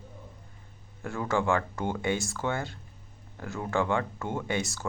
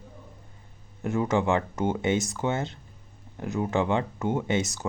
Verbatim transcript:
root over two a square root over two a square